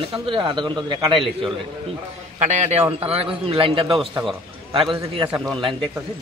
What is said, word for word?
আধা ঘন্টা ধরে কাটাই লেছি অলরেডি কাটাই কাটাই এখন তারা লাইনটা ব্যবস্থা করো তারা কথা ঠিক আছে আমরা অনলাইন দেখতেছি